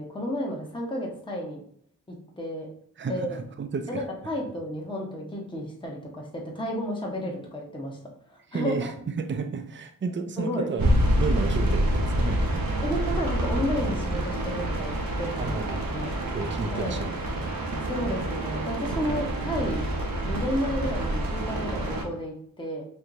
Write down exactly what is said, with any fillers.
この前までさんかげつタイに行ってで本当ですか？なんかタイと日本と行き来したりとかしてて、タイ語も喋れるとか言ってました。えー、えっとその方はどんなお仕事やってるんですかね？えっとなんかオンラインで仕事してるとか言ってたんですね。気に入ってらっしゃる。そうですね。私もタイにねんまえぐらいにいちねんまえぐらい旅行で行って